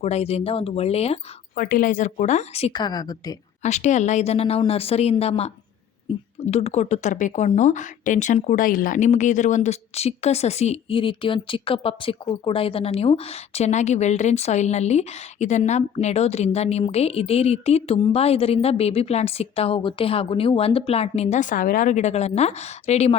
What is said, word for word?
ಕೂಡ ಇದರಿಂದ ಒಂದು ಒಳ್ಳೆಯ ಫರ್ಟಿಲೈಸರ್ ಕೂಡ ಸಿಕ್ಕಾಗುತ್ತೆ. ಅಷ್ಟೇ ಅಲ್ಲ, ಇದನ್ನು ನಾವು ನರ್ಸರಿಯಿಂದ ಮಾ ದುಡ್ಡು ಕೊಟ್ಟು ತರಬೇಕು ಅನ್ನೋ ಟೆನ್ಷನ್ ಕೂಡ ಇಲ್ಲ. ನಿಮಗೆ ಇದರ ಒಂದು ಚಿಕ್ಕ ಸಸಿ, ಈ ರೀತಿ ಒಂದು ಚಿಕ್ಕ ಪಪ್ ಸಿಕ್ಕೂ ಕೂಡ ಇದನ್ನು ನೀವು ಚೆನ್ನಾಗಿ ವೆಲ್ ಡ್ರೈನ್ ಸಾಯಿಲ್ನಲ್ಲಿ ಇದನ್ನು ನೆಡೋದ್ರಿಂದ ನಿಮಗೆ ಇದೇ ರೀತಿ ತುಂಬ ಇದರಿಂದ ಬೇಬಿ ಪ್ಲಾಂಟ್ ಸಿಗ್ತಾ ಹೋಗುತ್ತೆ. ಹಾಗೂ ನೀವು ಒಂದು ಪ್ಲಾಂಟ್ನಿಂದ ಸಾವಿರಾರು ಗಿಡಗಳನ್ನು ರೆಡಿ